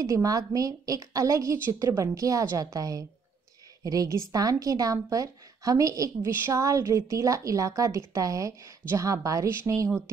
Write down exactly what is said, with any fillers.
दिमाग में एक अलग ही चित्र बन के आ जाता है। रेगिस्तान के नाम पर हमें एक विशाल रेतीला इलाका दिखता है जहाँ बारिश नहीं होती,